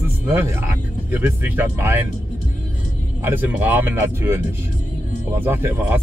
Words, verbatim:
Ne? Ja, ihr wisst, wie ich das meine. Alles im Rahmen natürlich. Aber man sagt ja immer,